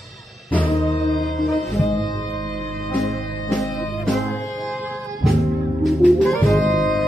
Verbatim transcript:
(no speech)